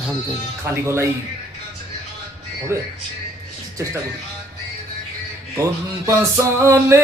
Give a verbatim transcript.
খালি গলাই হবে, চেষ্টা করি। কোন পাশানে